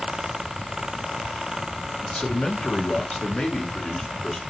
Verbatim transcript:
Sedimentary rocks that may be produced because